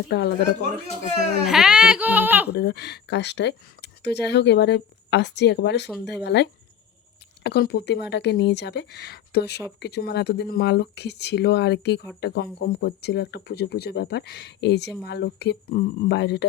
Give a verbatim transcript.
একটা আলাদা রকমের ঠাকুরের কাজটায়। তো যাই হোক, এবারে আসছি একবারে সন্ধ্যাবেলায়, এখন প্রতিমাটাকে নিয়ে যাবে। তো সব কিছু মানে এতদিন মা লক্ষ্মী ছিল আর কি, ঘরটা গম গম করছিল, একটা পুজো পুজো ব্যাপার। এই যে মা লক্ষ্মী বাইরেটা